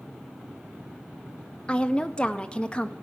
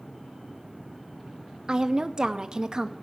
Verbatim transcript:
I have no doubt I can accomplish.